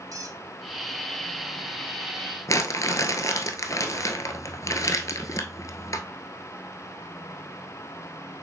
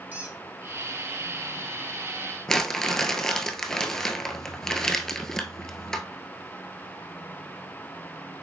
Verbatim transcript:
(no speech)